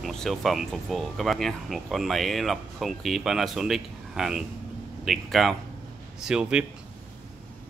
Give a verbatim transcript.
Một siêu phẩm phục vụ các bác nhé. Một con máy lọc không khí Panasonic hàng đỉnh cao, siêu vi ai pi,